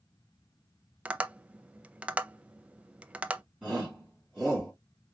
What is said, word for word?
(no speech)